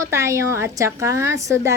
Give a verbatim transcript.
tayo at saka sudan.